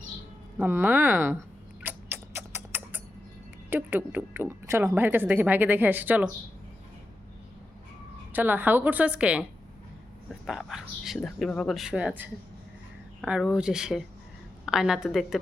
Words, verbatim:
মাম্মা টুক টুক টুক টুক, চলো ভাইয়ের কাছে দেখি, ভাইকে দেখে আসি। চলো চলো, হাউ করছো আজকে? বাবা সে দেখো কীভাবে করে শুয়ে আছে, আর ও যে সে আয়নাতে দেখতে